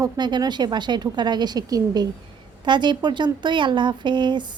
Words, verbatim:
হোক না কেন সে বাসায় ঢোকার আগে সে কিনবেই। তা আজ এই পর্যন্তই, আল্লাহ হাফেজ।